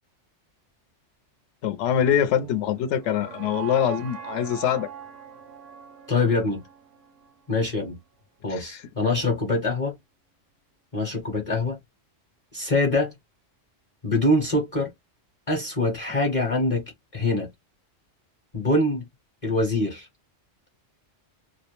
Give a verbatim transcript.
طب اعمل ايه يا فندم حضرتك؟ انا انا والله العظيم عايز اساعدك. طيب يا ابني، ماشي يا ابني. خلاص انا هشرب كوبايه قهوه. انا هشرب كوبايه قهوه ساده بدون سكر. اسود حاجه عندك هنا بن الوزير.